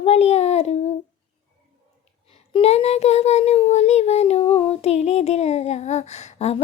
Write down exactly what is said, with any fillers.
ಅವಳ್ಯಾರು ನನಗವನು ಒಲಿವನು ತಿಳಿದಿಲ್ಲ ಅವ